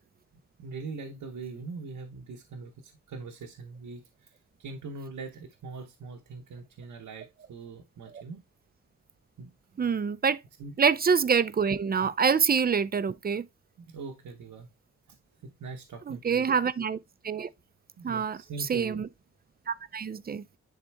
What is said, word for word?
Really like the way you know we have this convers- conversation. We came to know like a small small thing can change our life so much. You know. Hmm, but See- let's just get going now. I'll see you later, okay? Okay, Diva. It's nice talking to Okay, you. have a nice day. Yeah, Uh, same to you. Same. Have a nice day.